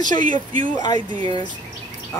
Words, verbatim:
Show you a few ideas